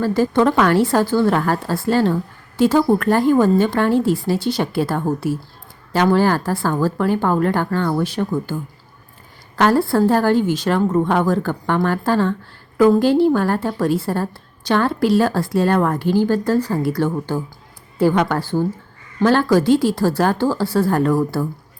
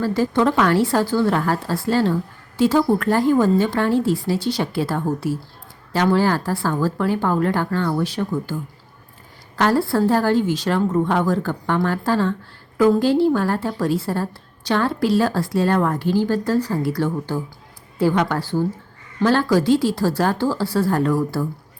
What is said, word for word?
मध्ये थोडं पाणी साचून राहत असल्यानं तिथं कुठलाही वन्य प्राणी दिसण्याची शक्यता होती. त्यामुळे आता सावधपणे पावलं टाकणं आवश्यक होतं. कालच संध्याकाळी विश्रामगृहावर गप्पा मारताना टोंगेंनी मला त्या परिसरात चार पिल्लं असलेल्या वाघिणीबद्दल सांगितलं होतं. तेव्हापासून मला कधी तिथं जातो असं झालं होतं.